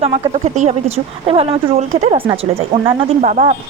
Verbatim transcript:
তো আমাকে তো খেতেই হবে কিছু, তাই ভাবলাম একটু রোল খেতে রসনা চলে যাই। অন্যান্য দিন বাবা